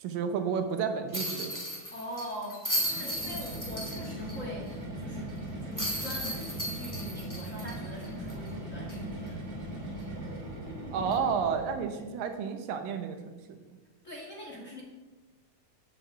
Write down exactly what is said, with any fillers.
就是会不会不在本地之类的？哦，是因为我确实会，就是跟去美国上大学的城市会有一段距离的。哦，那你是不是还挺想念那个城市？对，因为那个城市